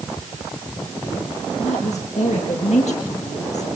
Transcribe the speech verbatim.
That was very good-natured, he said.